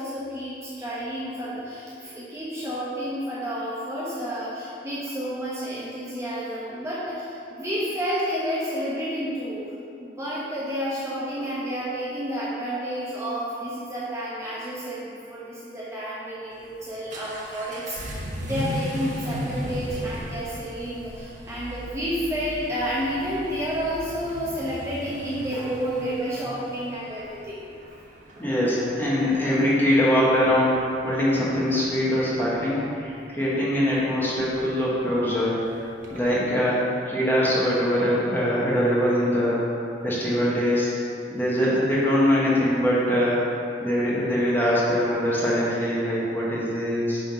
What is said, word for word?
also keeps trying for the keep shouting for the offers uh, with so much enthusiasm. But we felt they were celebrating too. But they are shouting and they are taking the advantage of this is the time, as you said before, this is the time we need to sell our products. They are taking this advantage and they are selling. And we felt, uh, and even they are also celebrating in their own way by shouting and everything. Yes, and every kid walked around holding something sweet or sparkling, creating an atmosphere full of pure joy. Like uh, kids are so adorable, uh, adorable in the festival days. They ju- they don't know anything, but uh, they they will ask their mother silently, like, "What is this?"